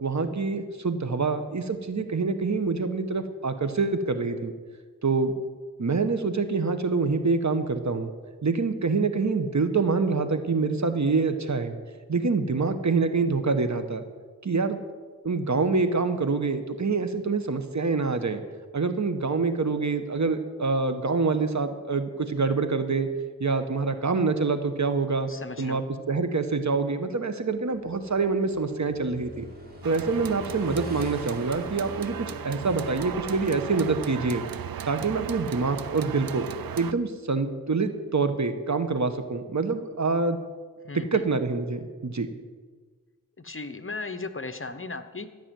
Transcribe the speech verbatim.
वहाँ की शुद्ध हवा, ये सब चीज़ें कहीं न कहीं मुझे अपनी तरफ आकर्षित कर रही थी। तो मैंने सोचा कि हाँ, चलो वहीं पे ये काम करता हूँ। लेकिन कहीं न कहीं दिल तो मान रहा था कि मेरे साथ ये अच्छा है, लेकिन दिमाग कहीं न कहीं धोखा दे रहा था कि यार तुम गाँव में ये काम करोगे तो कहीं ऐसे तुम्हें समस्याएँ ना आ जाएँ। अगर तुम गाँव में करोगे, अगर अ, गाँव वाले साथ अ, कुछ गड़बड़ कर दें या तुम्हारा काम ना चला तो क्या होगा? समझ तुम रहा हूँ। वापस शहर कैसे जाओगे? मतलब ऐसे करके ना बहुत सारे मन में समस्याएँ चल रही थी। तो ऐसे में मैं आपसे मदद माँगना चाहूँगा कि आप मुझे कुछ ऐसा बताइए, कुछ मेरी ऐसी मदद कीजिए, ताकि मैं अपने दिमाग और दिल को एकदम संतुलित तौर पे काम करवा सकूँ। मतलब अ, हुँ। दिक्कत ना रहे मुझे। जी। जी, मैं ये जो परेशानी ना आपकी